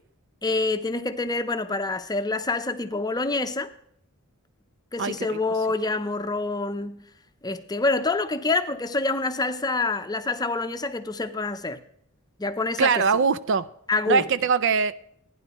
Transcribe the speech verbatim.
Eh, tienes que tener, bueno, para hacer la salsa tipo boloñesa, que si Ay, qué rico, sí. cebolla, morrón, este, bueno, todo lo que quieras, porque eso ya es una salsa, la salsa boloñesa que tú sepas hacer. Ya con esa te Claro, a sirve. gusto. A No es que gusto. tengo que